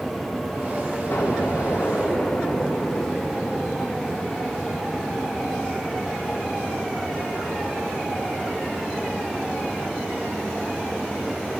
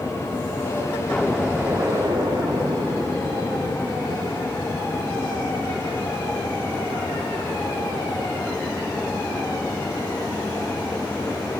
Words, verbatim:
(no speech)